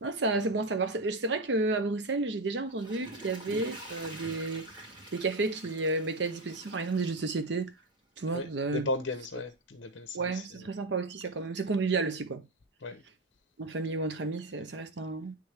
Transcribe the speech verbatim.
Ah ça, c'est bon à savoir. C'est c'est vrai qu'à Bruxelles, j'ai déjà entendu qu'il y avait euh, des, des cafés qui euh, mettaient à disposition, par exemple, des jeux de société. Tout le Oui, monde, des euh, board games, ouais, ils appellent ça ouais, aussi. c'est très sympa aussi, ça quand même. C'est convivial aussi, quoi. Ouais. En famille ou entre amis, c'est- ça reste un,